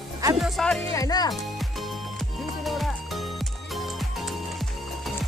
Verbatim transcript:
I'm so sorry, होइन दुई तिनवटा